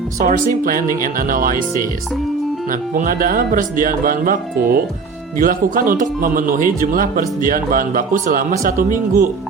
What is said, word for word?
Sourcing, planning, and analysis. Nah, pengadaan persediaan bahan baku dilakukan untuk memenuhi jumlah persediaan bahan baku selama satu minggu.